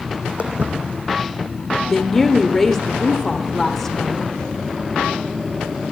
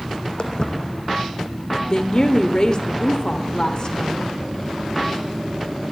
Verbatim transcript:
They nearly raised the roof off last night.